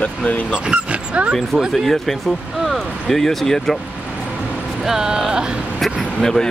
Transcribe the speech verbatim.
Definitely not. Uh, painful? Is the ears painful? Uh, Do you use ear drop? Uh, Never